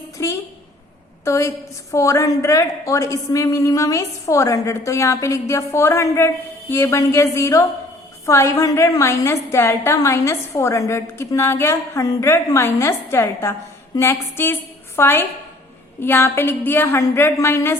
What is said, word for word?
Three, तो four hundred और इसमें मिनिमम इज फोर हंड्रेड, तो यहाँ पे लिख दिया फोर हंड्रेड, ये बन गया zero. Five hundred minus delta minus four hundred, कितना आ गया hundred minus delta. Next is five, यहाँ पे लिख दिया हंड्रेड माइनस